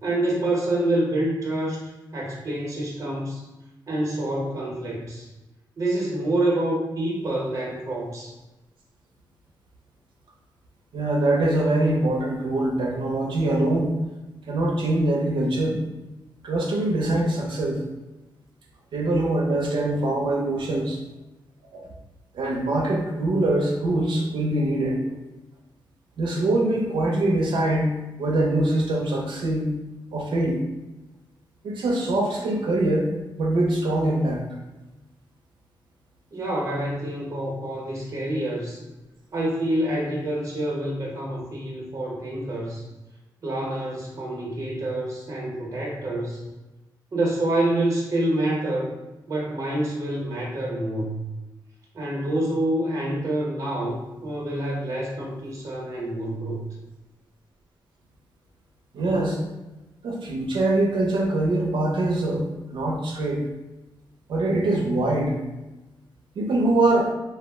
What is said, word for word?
And this person will build trust, explain systems, and solve conflicts. This is more about people than props. Yeah, that is a very important goal. Technology alone cannot change agriculture. Trust will decide success. People who understand farmer emotions and market rulers rules will be needed. This role will quietly decide whether new systems succeed or fail. It's a soft skill career but with strong impact. Yeah, when I think of all these careers, I feel agriculture will become a field for thinkers, planners, communicators, and protectors. The soil will still matter, but minds will matter more. And those who enter now uh, will have less competition and more growth. Yes, the future agriculture career path is uh, not straight, but it is wide. People who are